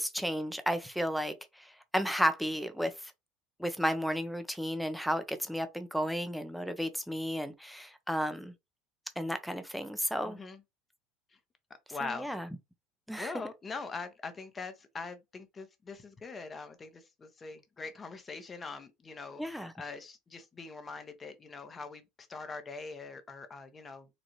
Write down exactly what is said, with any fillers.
change. I feel like I'm happy with with my morning routine and how it gets me up and going and motivates me and um and that kind of thing. So Mhm. Uh, so Wow. yeah. Well, no, I I think that's I think this this is good. Um, I think this was a great conversation. Um, you know, Yeah. uh, sh- just being reminded that you know how we start our day or, or uh, you know